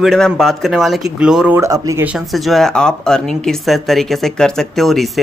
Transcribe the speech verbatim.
video में हम बात करने वाले हैं कि ग्लो रोड एप्लीकेशन से जो है आप अर्निंग किस तरीके से कर सकते हो और इससे